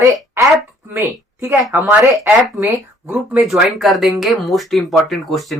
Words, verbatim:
app में, ठीक है, हमारे ऐप में ग्रुप में ज्वाइन कर देंगे मोस्ट इंपॉर्टेंट क्वेश्चन